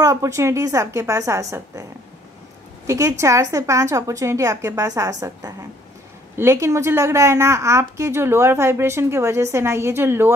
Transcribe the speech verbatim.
Opportunities आपके पास आ सकते हैं, ठीक है। चार से पांच अपॉर्चुनिटी आपके पास आ सकता है, लेकिन मुझे लग रहा है ना आपके जो लोअर वाइब्रेशन की वजह से ना ये जो लोअर